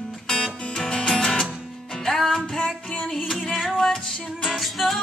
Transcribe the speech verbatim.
Now I'm packing heat and watching as the